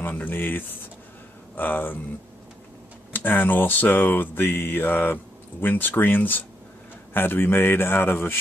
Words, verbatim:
underneath, um, and also the uh, windscreens had to be made out of a